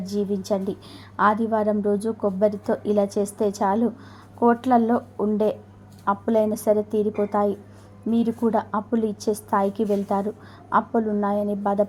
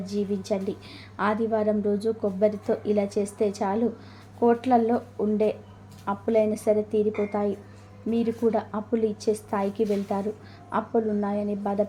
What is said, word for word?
జీవించండి. ఆదివారం రోజు కొబ్బరితో ఇలా చేస్తే చాలు, కోట్లల్లో ఉండే అప్పులైనా సరే తీరిపోతాయి. మీరు కూడా అప్పులు ఇచ్చే స్థాయికి వెళ్తారు. అప్పులు ఉన్నాయని బాధ